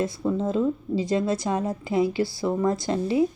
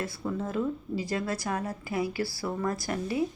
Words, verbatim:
చేసుకున్నారు. నిజంగా చాలా థ్యాంక్ యూ సో మచ్ అండి.